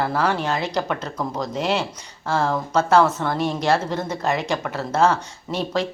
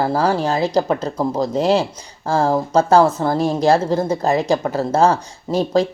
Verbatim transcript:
ஆனால் நீ அழைக்கப்பட்டிருக்கும் போது பத்தாம் வசனம், நீ எங்கேயாவது விருந்துக்கு அழைக்கப்பட்டிருந்தா நீ போய்